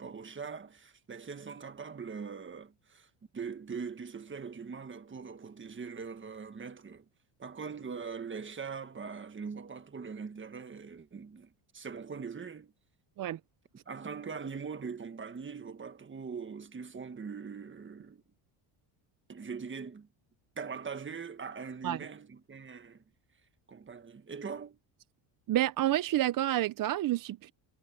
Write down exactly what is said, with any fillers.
rapport au chat, les chiens sont capables euh, de, de, de se faire du mal pour protéger leur euh, maître. Par contre, euh, les chats, bah, je ne vois pas trop leur intérêt. C'est mon point de vue. Ouais. En tant qu'animaux de compagnie, je ne vois pas trop ce qu'ils font de, je dirais, d'avantageux à un Ouais. humain en tant que compagnie. Et toi? Ben, en vrai, je suis d'accord avec toi. Je suis